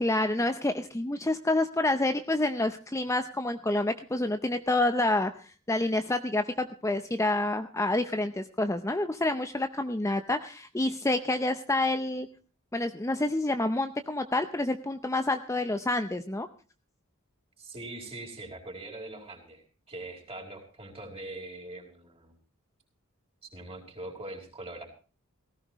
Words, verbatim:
Claro, no, es que, es que hay muchas cosas por hacer y pues en los climas como en Colombia que pues uno tiene toda la, la línea estratigráfica, tú puedes ir a, a diferentes cosas, ¿no? Me gustaría mucho la caminata y sé que allá está el, bueno, es- no sé si se llama monte como tal, pero es el punto más alto de los Andes, ¿no? Sí, sí, sí, la cordillera de los Andes, que están los puntos de, mm, si no me equivoco, el Colorado.